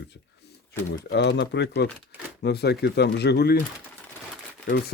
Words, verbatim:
чомусь. А, наприклад, на всякі там Жигулі, ел се